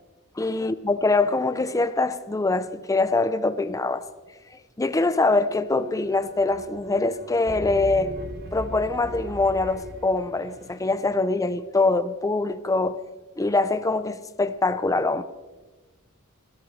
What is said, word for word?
y me creó como que ciertas dudas y quería saber qué tú opinabas. Yo quiero saber qué tú opinas de las mujeres que le proponen matrimonio a los hombres, o sea, que ellas se arrodillan y todo en público y le hacen como que ese espectáculo al hombre.